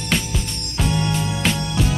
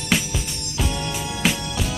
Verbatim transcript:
(no speech)